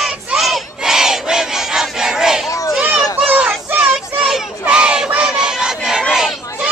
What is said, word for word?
six, eight, pay women a fair rate. Two, four, six, eight, pay women a fair rate.